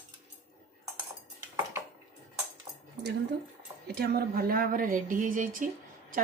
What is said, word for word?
देखो ये आमर भल भाव रेडी हो जाइए।